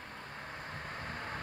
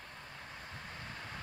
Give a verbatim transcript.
(no speech)